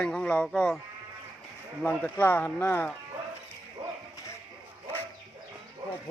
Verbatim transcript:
ของเราก็กำลังจะกล้าหันหน้า